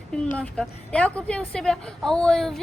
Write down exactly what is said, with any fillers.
немножко. Я купил себе алоэ